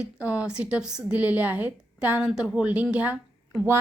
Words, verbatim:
Sit-ups दिलेले आहेत. त्यानंतर होल्डिंग घ्या. वन